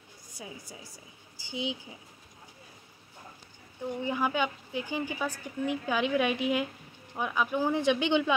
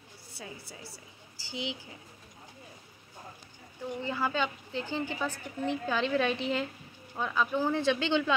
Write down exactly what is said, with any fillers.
सही सही सही, ठीक है। तो यहाँ पे आप देखें इनके पास कितनी प्यारी वैरायटी है। और आप लोगों ने जब भी गुलफ्लावर